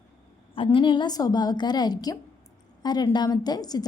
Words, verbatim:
അങ്ങനെയുള്ള സ്വഭാവക്കാരായിരിക്കും ആ രണ്ടാമത്തെ ചിത്രം